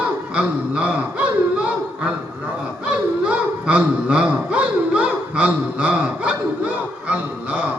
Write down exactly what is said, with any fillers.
আল্লাহ আল্লাহ আল্লাহ আল্লাহ আল্লাহ আল্লাহ আল্লাহ আল্লাহ